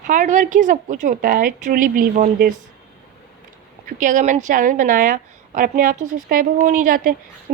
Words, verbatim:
Hard work ही सब कुछ होता है। I truly believe on this, क्योंकि अगर मैंने चैनल बनाया और अपने आप तो सब्सक्राइबर हो नहीं जाते,